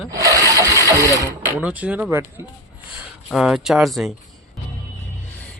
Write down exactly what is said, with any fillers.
এইরকম মনে হচ্ছে যেন ব্যাটারি চার্জ নেই।